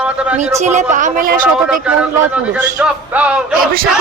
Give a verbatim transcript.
মিছিলে পা মেলায় শতাধিক মহিলা পুরুষ।